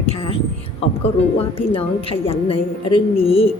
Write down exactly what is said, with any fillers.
นะคะหอมก็รู้ว่าพี่น้องขยันในเรื่องนี้